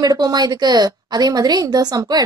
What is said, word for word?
எடுப்போமா இதுக்கு அதே மாதிரி இந்த சம்க்கும்